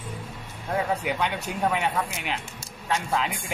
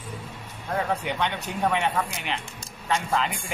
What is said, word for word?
แล้วก็เสียบไม้ลูกชิ้นเข้าไปนะครับเนี่ยเนี่ยกันฝานี่